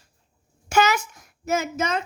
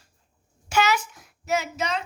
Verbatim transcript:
past the dark